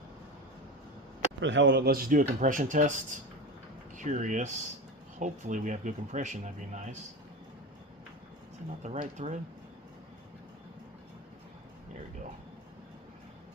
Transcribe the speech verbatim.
For the hell of it, let's just do a compression test. Curious. Hopefully we have good compression, that'd be nice. Is that not the right thread? There we go.